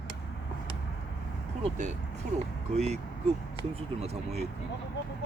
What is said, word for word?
프로 때 프로 거의 급 선수들만 다 모여 있고.